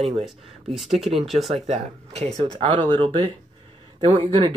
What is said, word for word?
Anyways, but you stick it in just like that. Okay, so it's out a little bit. Then what you're going to